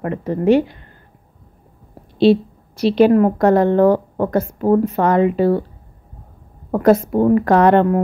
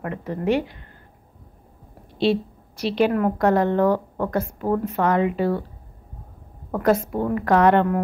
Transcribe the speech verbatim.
పడుతుంది. ఈ చికెన్ ముక్కలలో ఒక స్పూన్ సాల్ట్, ఒక స్పూన్ కారము,